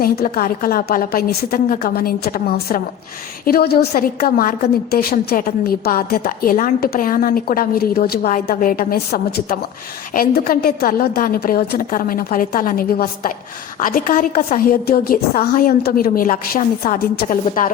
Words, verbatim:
స్నేహితుల కార్యకలాపాలపై నిశితంగా గమనించటం అవసరము. ఈరోజు సరిగ్గా మార్గనిర్దేశం చేయటం మీ బాధ్యత. ఎలాంటి ప్రయాణాన్ని కూడా మీరు ఈరోజు వాయిదా వేయటమే సముచితము. ఎందుకంటే త్వరలో దాని ప్రయోజనకరమైన ఫలితాలు అనేవి వస్తాయి. అధికారిక సహోద్యోగి సహాయంతో మీరు మీ లక్ష్యాన్ని సాధించగలుగుతారు.